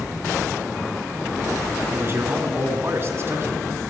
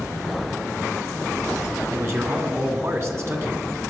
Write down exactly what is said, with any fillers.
And your own whole horse is touching you.